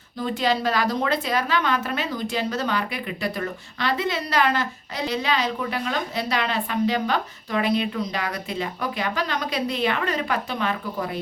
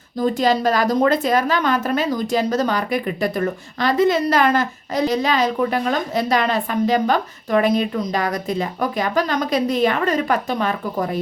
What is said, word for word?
നൂറ്റി അൻപത് അതും കൂടെ ചേർന്നാൽ മാത്രമേ നൂറ്റി അൻപത് മാർക്ക് കിട്ടത്തുള്ളൂ. അതിലെന്താണ് എല്ലാ അയൽക്കൂട്ടങ്ങളും എന്താണ് സംരംഭം തുടങ്ങിയിട്ടുണ്ടാകത്തില്ല. ഓക്കെ, അപ്പം നമുക്ക് എന്ത് ചെയ്യാം, അവിടെ ഒരു പത്ത് മാർക്ക് കുറയും.